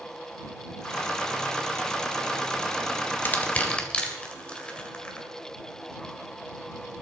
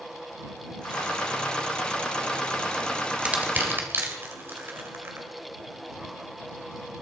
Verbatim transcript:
(no speech)